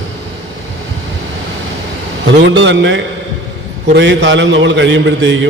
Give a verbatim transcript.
അതുകൊണ്ട് തന്നെ കുറേ കാലം നമ്മൾ കഴിയുമ്പോഴത്തേക്കും